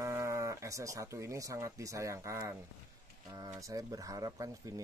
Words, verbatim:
S S satu ini sangat disayangkan. Uh, saya berharap kan